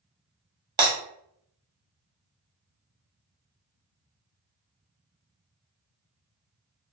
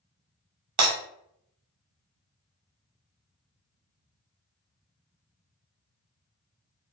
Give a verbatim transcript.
(no speech)